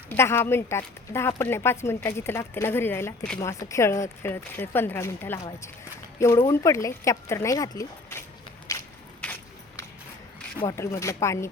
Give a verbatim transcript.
दहा मिनटात, दहा पण नाही पाच मिनटात जिथं लागते ना घरी जायला तिथं मग असं खेळत खेळत खेळत पंधरा मिनटं लावायचे. एवढं ऊन पडले, कॅप तर नाही घातली. बॉटलमधलं पाणी